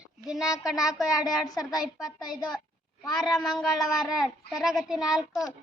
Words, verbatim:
ದಿನಾಂಕ ನಾಲ್ಕು ಎರಡು ಎರಡು ಸಾವಿರದ ಇಪ್ಪತ್ತೈದು ವಾರ ಮಂಗಳವಾರ ತರಗತಿ ನಾಲ್ಕು